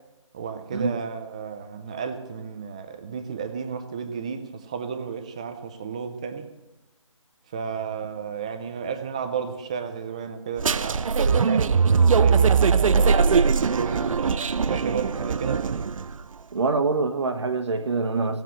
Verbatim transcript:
وبعد كده مم. آه، نقلت من آه، بيتي القديم ورحت بيت جديد، فاصحابي دول مبقتش عارف اوصل لهم تاني. ف يعني مبقاش بنلعب برضه في الشارع زي زمان وكده، فحتى الذكريات Yo, I say, I say, I say, I say, I say. فاكر برضه حاجة كده. وانا برضه طبعا حاجه زي كده ان انا